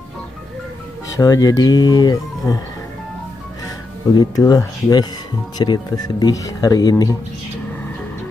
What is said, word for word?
So jadi eh, begitulah guys cerita sedih hari ini.